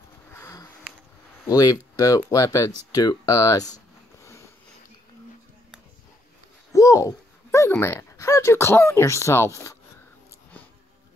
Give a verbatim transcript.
Leave the weapons to us. Whoa, Mega Man, how did you clone yourself?